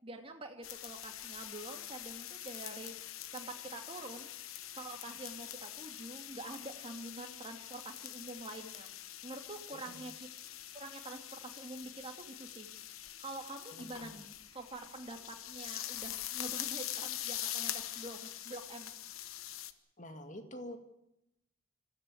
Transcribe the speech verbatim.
biar nyampe gitu ke lokasinya. Belum kadang itu dari tempat kita turun ke lokasi yang mau kita tuju nggak ada sambungan transportasi umum lainnya. Menurut tuh kurangnya kurangnya transportasi umum di kita tuh gitu sih. Kalau kamu gimana nih? So far pendapatnya udah nyoba naik Transjakarta nyampe blok blok M? Nah itu